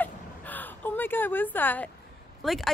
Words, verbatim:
Oh my god, what is that? Like, I